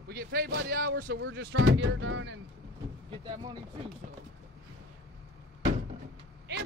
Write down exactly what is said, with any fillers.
We get paid by the hour, so we're just trying to get her done and get that money too. So.